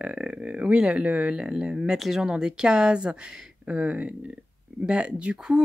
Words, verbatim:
euh, oui, le, le, le, le, mettre les gens dans des cases. Euh, bah, du coup,